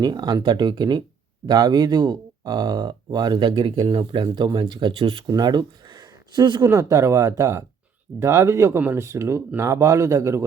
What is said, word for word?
అంతటికి దావీదు వారి దగ్గరికి వెళ్ళినప్పుడు ఎంతో మంచిగా చూసుకున్నాడు. చూసుకున్న తర్వాత దావీదు యొక్క మనుషులు నాబాలు దగ్గరకు